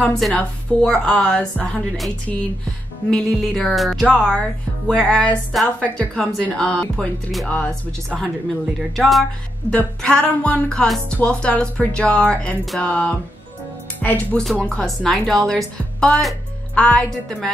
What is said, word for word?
Comes in a four oz one hundred eighteen milliliter jar, whereas Style Factor comes in a three point three oz, which is a one hundred milliliter jar. The pattern one costs twelve dollars per jar and the Edge Booster one costs nine dollars, but I did the math